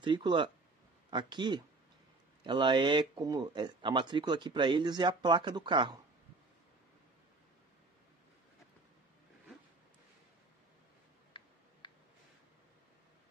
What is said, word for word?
matrícula aqui, ela é como... A matrícula aqui para eles é a placa do carro.